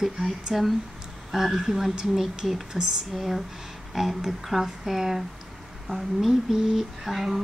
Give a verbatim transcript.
good item uh, if you want to make it for sale at the craft fair, or maybe um,